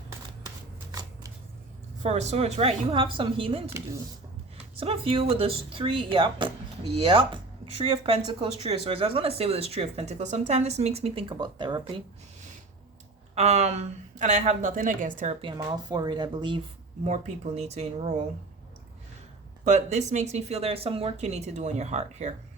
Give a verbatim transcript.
Four of Swords, right? You have some healing to do. Some of you with this three, yep, yep. Three of Pentacles, Three of Swords. I was going to say with this Three of Pentacles, sometimes this makes me think about therapy. Um, and I have nothing against therapy. I'm all for it. I believe more people need to enroll. But this makes me feel there's some work you need to do on your heart here.